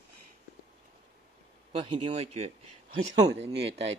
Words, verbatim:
不然一定会觉得好像我在虐待